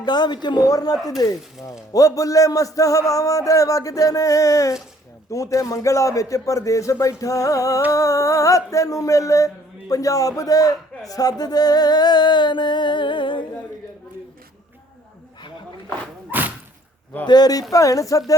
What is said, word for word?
ਦਾ ਵਿੱਚ ਮੋਰ ਨੱਚਦੇ ਉਹ ਬੁੱਲੇ ਮਸਤ ਹਵਾਵਾਂ ਦੇ ਵਗਦੇ ਨੇ ਤੂੰ ਤੇ ਮੰਗਲਾ ਵਿੱਚ ਪਰਦੇਸ ਬੈਠਾ ਤੈਨੂੰ ਮੇਲੇ ਪੰਜਾਬ ਦੇ ਸੱਦਦੇ ਨੇ ਤੇਰੀ ਭੈਣ ਸੱਦੇ